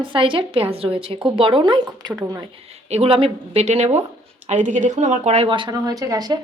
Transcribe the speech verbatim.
সাইজের পেঁয়াজ রয়েছে, খুব বড়ও নয় খুব ছোটও নয়। এগুলো আমি বেটে নেব। আর এদিকে দেখুন আমার কড়াই বসানো হয়েছে গ্যাসে।